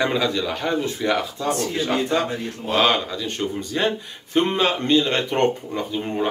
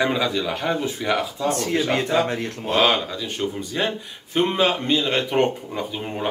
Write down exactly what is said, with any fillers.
من غادي يلاحظ واش فيها اخطاء وفيش اخطاء. فوالا غادي نشوفوا مزيان، ثم من غيطرق وناخذوا من